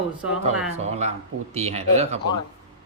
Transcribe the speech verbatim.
สองล่างสองล่างปูตีให้เด้อครับผม